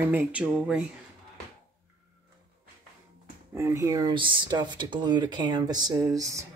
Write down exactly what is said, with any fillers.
I make jewelry. And here's stuff to glue to canvases.